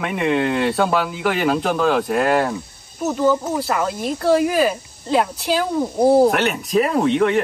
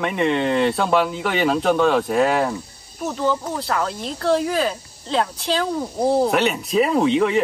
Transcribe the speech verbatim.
美女，上班一个月能赚多少钱？不多不少，一个月两千五。才两千五一个月？